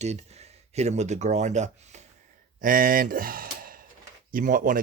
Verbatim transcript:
did hit them with the grinder. And you might want to